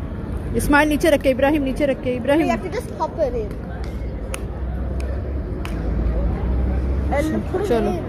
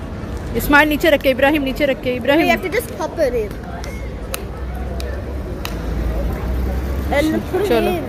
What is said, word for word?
इस्माइल नीचे रखे, इब्राहिम नीचे रखे, Ibrahim. You have to just pop it in. चलो.